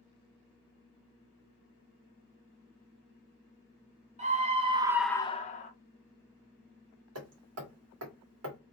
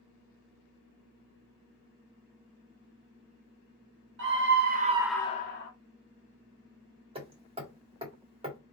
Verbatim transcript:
(no speech)